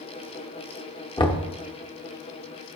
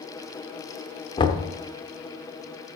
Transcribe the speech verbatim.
(no speech)